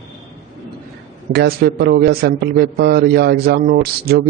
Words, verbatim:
gas paper हो गया, sample paper या एग्ज़ाम नोट्स जो भी